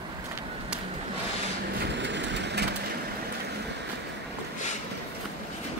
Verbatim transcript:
(no speech)